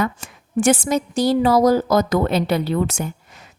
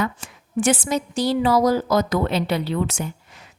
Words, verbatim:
जिसमें तीन नॉवल और दो इंटरल्यूड्स हैं।